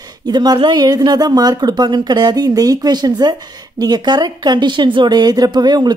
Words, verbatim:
இது மாதிரிலாம் எழுதினா தான் மார்க் கொடுப்பாங்கன்னு கிடையாது. இந்த ஈக்குவேஷன்ஸை நீங்கள் கரெக்ட் கண்டிஷன்ஸோட எழுதுகிறப்பவே உங்களுக்கு